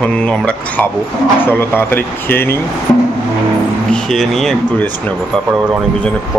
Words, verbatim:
এখন আমরা খাবো, চলো তাড়াতাড়ি খেয়ে নিই, খেয়ে নিয়ে একটু রেস্ট নেবো, তারপরে আবার অনেক জনের